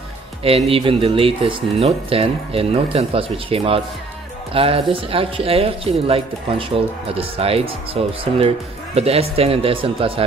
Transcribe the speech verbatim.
and even the latest Note ten and Note ten Plus which came out. Uh, this actually, I actually like the punch hole at the sides, so similar, but the S ten and the S ten Plus have